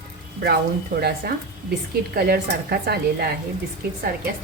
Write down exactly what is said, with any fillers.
brown थोडासा biscuit colour सारखाच आलेला आहे, बिस्किट सारख्याच